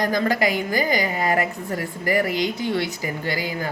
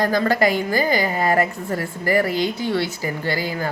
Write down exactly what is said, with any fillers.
നമ്മുടെ കയ്യിൽ നിന്ന് ഹെയർ ആക്സസറീസിൻ്റെ റേറ്റ് ചോദിച്ചിട്ട് എൻക്വയറി ചെയ്യുന്ന